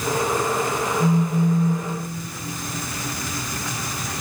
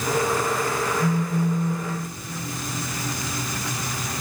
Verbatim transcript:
(no speech)